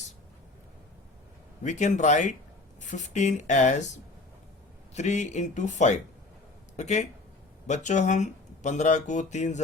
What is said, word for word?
we can write fifteen as three into five. Okay, बच्चों हम पंद्रह को तीन